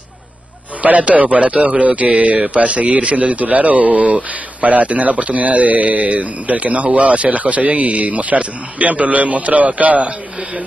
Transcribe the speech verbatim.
Para todos, para todos creo que para seguir siendo titular o para tener la oportunidad de, del que no ha jugado, hacer las cosas bien y mostrarse, ¿no? Bien, pero lo he demostrado acá.